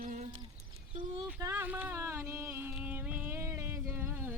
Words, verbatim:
तू कामाने वेळ